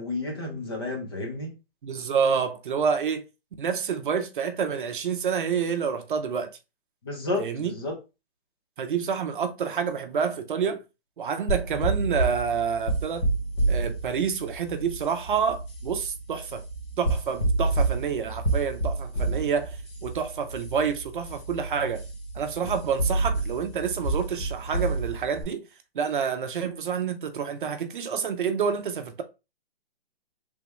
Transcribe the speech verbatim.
هويتها من زمان فاهمني؟ بالضبط، اللي هو إيه، نفس الvibes بتاعتها من عشرين سنة هي، هي لو رُحتها دلوقتي، بالضبط، فاهمني؟ بالضبط. فدي بصراحة من أكتر حاجة باحبها في إيطاليا، وعندك كمان بتاع ده آآ باريس والحتت دي بصراحة بُص تحفة، تحفة، تحفة فنية، حرفيًا تحفة فنية وتحفة في الvibes وتحفة في كل حاجة. أنا بصراحة بانصحك لو أنت لسه ما زُرتش حاجة من الحاجات دي، لأ أنا أنا شايف بصراحة إن أنت تروح. أنت ما حكيتليش أصلًا أنت إيه الدول اللي أنت سافرتها؟